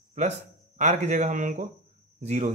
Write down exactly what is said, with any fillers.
plus are की जगह हम उनको जीरो